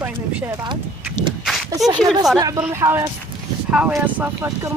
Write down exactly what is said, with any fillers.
طيب نمشي بعد بس احنا بس نعبر الحاويات حاويات صفت